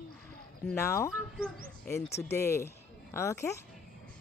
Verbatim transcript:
now and today. Okay.